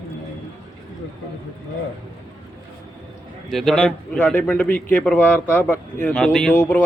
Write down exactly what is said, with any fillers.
ਜਿੱਦਣ ਸਾਡੇ ਪਿੰਡ ਵੀ ਇੱਕੇ ਪਰਿਵਾਰ ਤਾਂ ਦੋ ਦੋ